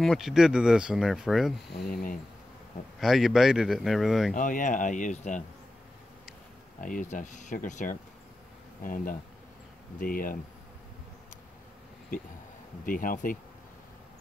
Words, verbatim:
What you did to this one there, Fred? What do you mean? How you baited it and everything? Oh yeah, I used uh, I used a sugar syrup and uh, the um, be, be healthy.